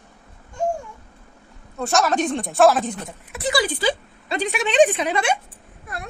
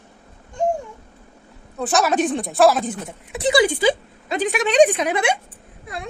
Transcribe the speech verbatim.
ও সব আমার জিনিসগুলো চাই, সব আমার জিনিসগুলো চাই। কি করলিস তুই? আমার জিনিসটাকে ভেঙে দিয়েছিস কেন এভাবে?